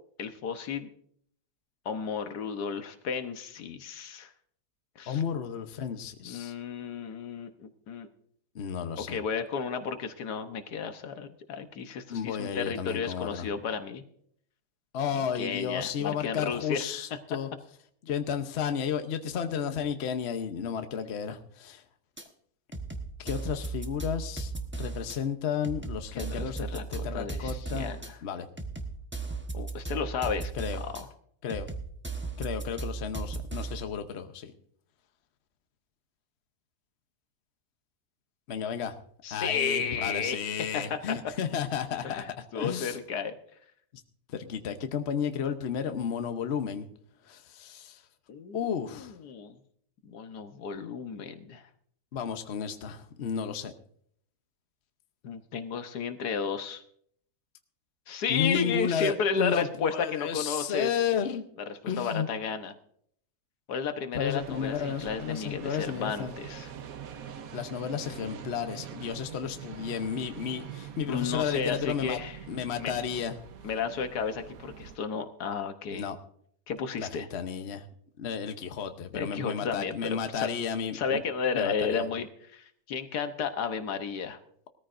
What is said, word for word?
el fósil Homo rudolfensis. Homo rudolfensis. Mm, mm, no lo sé. Ok, voy a ir con una porque es que no me queda. O sea, aquí sí esto sí es un territorio desconocido para mí. Ay, Kenia, Dios, iba a marcar justo. Yo en Tanzania, yo, yo estaba entre Tanzania y Kenia y no marqué la que era. ¿Qué otras figuras representan los gemelos de terracota? Vale. Uh, este lo sabes. Creo, no. creo, creo, creo que lo sé, no lo sé. No estoy seguro, pero sí. Venga, venga. Sí. Ahí, vale, sí. Estuvo cerca, eh. Cerquita. ¿Qué compañía creó el primer monovolumen? Uf. Uh, monovolumen. Vamos con esta. No lo sé. Tengo, estoy entre dos. Sí, Ninguna siempre es la respuesta que no conoces. Ser. La respuesta barata gana. ¿Cuál es la primera de las novelas ejemplares de Miguel de Cervantes? Las novelas ejemplares. Dios, esto lo estudié. Mi, mi, mi profesora no sé, de literatura me, ma me mataría. Me, me lanzo de cabeza aquí porque esto no... Ah, ok. No. ¿Qué pusiste? La gitanilla. El Quijote, pero el me, Quijote me, matar, también, me pero mataría a mí. Sabía que no era, era muy... ¿Quién canta Ave María?